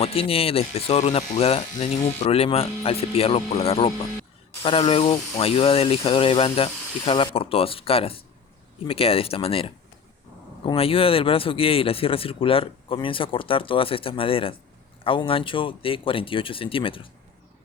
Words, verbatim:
Como tiene de espesor una pulgada, no hay ningún problema al cepillarlo por la garlopa, para luego, con ayuda de la lijadora de banda, fijarla por todas sus caras, y me queda de esta manera. Con ayuda del brazo guía y la sierra circular, comienzo a cortar todas estas maderas, a un ancho de cuarenta y ocho centímetros.